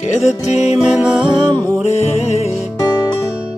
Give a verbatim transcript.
que de ti me enamoré.